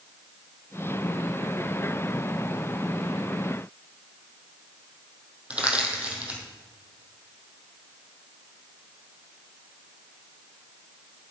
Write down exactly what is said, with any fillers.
(no speech)